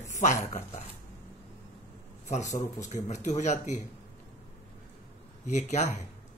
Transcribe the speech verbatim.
Fire करता है, फलस्वरूप उसकी मृत्यु हो जाती है। ये क्या है?